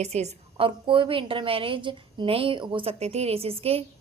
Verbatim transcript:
races और कोई भी इंटरमैरेज नहीं हो सकते थे रेसेस के